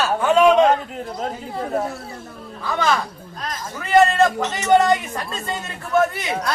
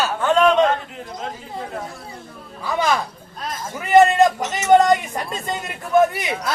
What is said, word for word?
ஆமா, துரியோதன பகைவனாகி சண்டை செய்திருக்கும் போது